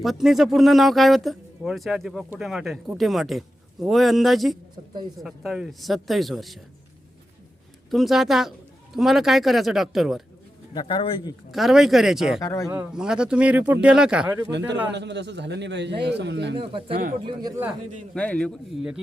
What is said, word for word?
पत्नीचं पूर्ण नाव काय होतं? वर्षा दीपक कुठे माटे. कुठे माटे. वय अंदाजी सत्तावीस सत्तावीस सत्तावीस वर्ष. तुमचं आता तुम्हाला काय करायचं डॉक्टरवर? कारवाई कारवाई करायची आहे. मग आता तुम्ही रिपोर्ट दिला का? नंतर असं झालं नाही पाहिजे असं म्हणणं.